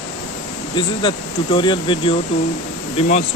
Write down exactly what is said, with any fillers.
This is the tutorial video to demonstrate